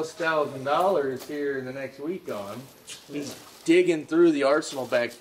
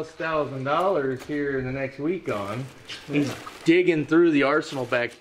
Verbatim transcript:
thousand dollars here in the next week on. He's digging through the arsenal back